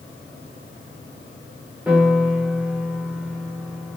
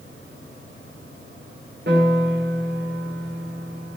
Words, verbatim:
(no speech)